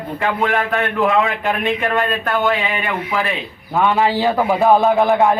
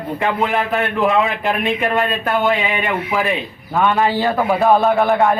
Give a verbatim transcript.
ભૂકા બોલાવતા ડોહાવડે કરણી કરવા જતા હોય ઉપર. ના ના, અહીંયા તો બધા અલગ અલગ આલે.